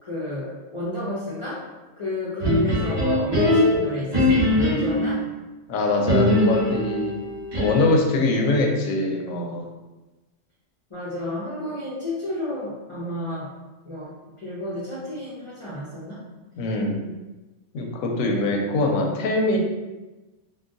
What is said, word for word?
그 원더걸스인가? 그 그룹에서 왜 노래 있었어? 너 기억나? 아 맞아 그건 원더걸스 되게 유명했지. 어. 맞아. 한국인 최초로 아마 뭐 빌보드 차트인 하지 않았었나? 음 그것도 유명했고 아마 텔미